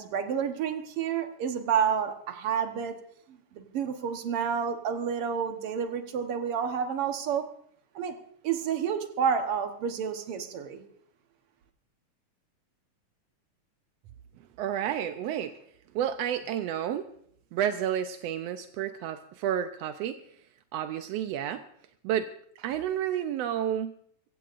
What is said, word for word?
regular drink here is about a habit, the beautiful smell, a little daily ritual that we all have, and also, I mean, it's a huge part of Brazil's history. All right, wait. Well, I I know Brazil is famous for coffee, for coffee, obviously, yeah. But I don't really know